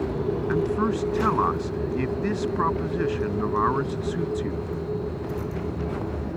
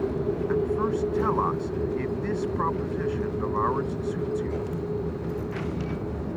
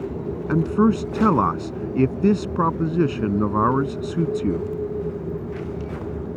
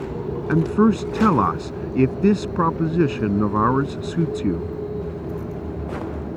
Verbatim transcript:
And first tell us if this proposition of ours suits you.